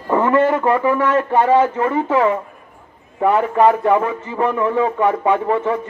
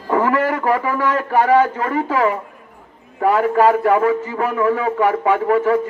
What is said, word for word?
খুনের ঘটনায় কারা জড়িত তার কার যাবজ্জীবন হলো, কার পাঁচ বছর